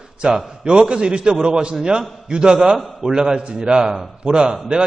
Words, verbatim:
자, 여호와께서 이르시되 뭐라고 하시느냐? 유다가 올라갈지니라. 보라, 내가